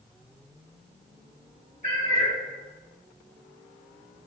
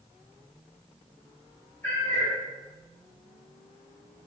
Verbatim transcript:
(no speech)